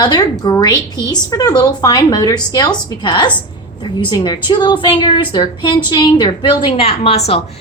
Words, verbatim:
Another great piece for their little fine motor skills because they're using their two little fingers, they're pinching, they're building that muscle.